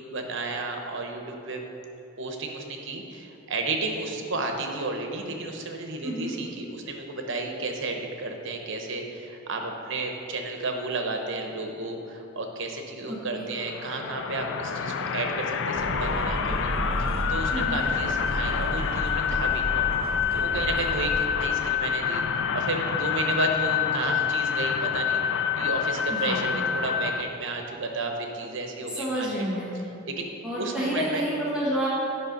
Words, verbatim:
बनाया और यूट्यूब पे पोस्टिंग उसने की। एडिटिंग उसको आती थी ऑलरेडी, लेकिन उससे मैंने हुँ, धीरे-धीरे हुँ। सीखी। उसने मेरे को बताया कि कैसे एडिट करते हैं, कैसे आप अपने चैनल का वो लगाते हैं लोगो, और कैसे चीज़ों को ओके। करते हैं, कहाँ-कहाँ पे आप इस चीज़ को ऐड कर सकते हैं सिंपल बना के भी। तो उसने हुँ, हुँ। काफ़ी चीज़ें सिखाई, वो यूट्यूब में था भी इन्वॉल्व। तो वो कहीं न कहीं वो एक नई स्किल मैंने ली, और फिर दो महीने बाद वो कहाँ चीज़ गई पता नहीं, क्योंकि ऑफ़िस का हाँ, प्रेशर भी थोड़ा बैकएंड में आ चुका था, फिर चीज़ें ऐसी हो गई समझ मान रही लीजिए। हूँ। लेकिन और उस कहीं न मोमेंट में कहीं मतलब जो आप